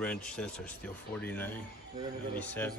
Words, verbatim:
Wrench sets are still forty-nine ninety-seven.